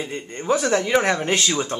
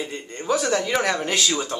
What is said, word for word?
It, it wasn't that you don't have an issue with the